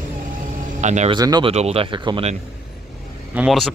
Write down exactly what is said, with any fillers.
And there is another double-decker coming in. And what a surprise.